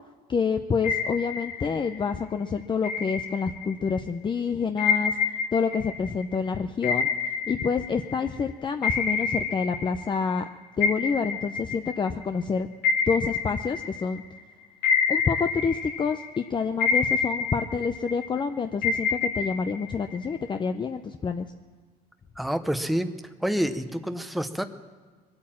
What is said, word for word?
que pues obviamente vas a conocer todo lo que es con las culturas indígenas, todo lo que se presentó en la región, y pues está ahí cerca, más o menos cerca de la Plaza de Bolívar, entonces siento que vas a conocer dos espacios que son un poco turísticos y que además de eso son parte de la historia de Colombia, entonces siento que te llamaría mucho la atención y te quedaría bien en tus planes. Ah, pues sí. Oye, ¿y tú conoces bastante?